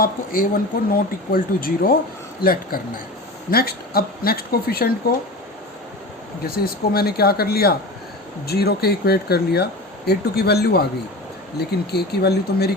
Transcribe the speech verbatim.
आपको ए वन को not equal to zero late करना है। नेक्स्ट, अब नेक्स्ट कोफिशिएंट को, जैसे इसको मैंने क्या कर लिया, जीरो के इक्वेट कर लिया, ए टू की वैल्यू आ गई, लेकिन के की वैल्यू तो मेरी